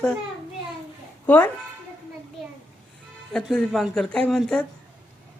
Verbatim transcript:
कोण रत्नदीप अंकल काय म्हणतात?